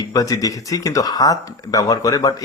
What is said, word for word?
ডিগবাজি দেখেছি, কিন্তু হাত ব্যবহার করে বাট